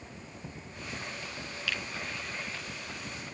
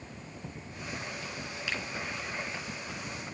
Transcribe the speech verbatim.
(no speech)